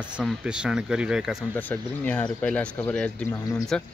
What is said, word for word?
सम्प्रेषण गरिरहेका छौँ दर्शकवृन्द। यहाँहरू पहिला खबर एचडीमा हुनुहुन्छ।